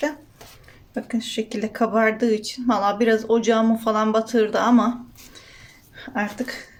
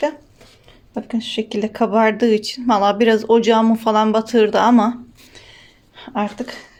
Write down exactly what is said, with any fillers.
işte. Bakın şu şekilde kabardığı için valla biraz ocağımı falan batırdı ama artık